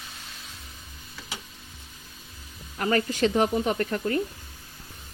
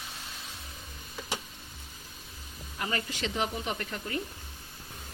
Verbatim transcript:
আমরা একটু সেদ্ধ হওয়া পর্যন্ত অপেক্ষা করি।